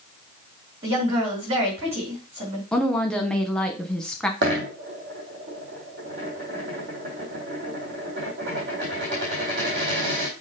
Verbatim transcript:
The young girl is very pretty, said Win. Onuwanda made light of his scrapping.